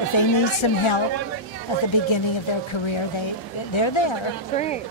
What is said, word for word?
If they need some help at the beginning of their career, they, they're there. Great.